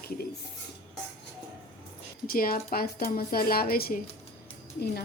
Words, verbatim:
નાખી દઈશ. જે આ પાસ્તા મસાલા આવે છે એ